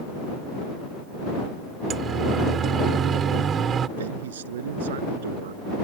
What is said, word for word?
And he slid inside the door.